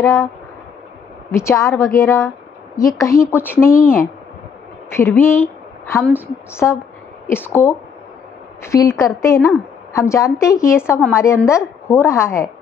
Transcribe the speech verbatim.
विचार वगैरह ये कहीं कुछ नहीं है, फिर भी हम सब इसको फील करते हैं ना। हम जानते हैं कि ये सब हमारे अंदर हो रहा है।